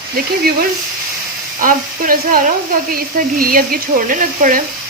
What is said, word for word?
देखिए व्यूवर्स, आपको नजर आ रहा होगा कि इसका घी अब ये छोड़ने लग पड़ा है।